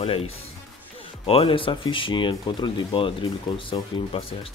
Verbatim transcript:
Olha isso. Olha essa fichinha. Controle de bola, drible, condução, firme, passe arrastado.